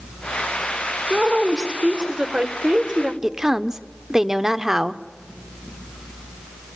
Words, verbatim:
Oh, speaks as if I fainted. It comes, they know not how.